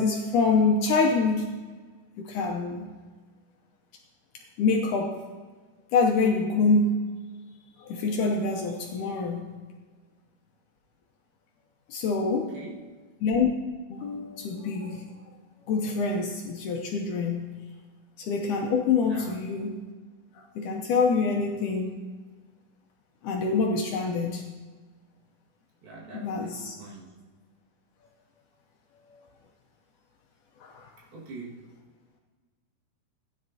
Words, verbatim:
It's from childhood you can make up. That's where you groom the future leaders of tomorrow. So Okay. learn to be good friends with your children so they can open up Yeah. to you. They can tell you anything and they will not be stranded. Yeah, that's a good That's point. Okay.